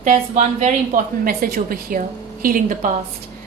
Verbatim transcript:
There's one very important message over here, healing the past.